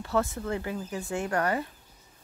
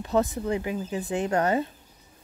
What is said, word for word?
Possibly bring a gazebo.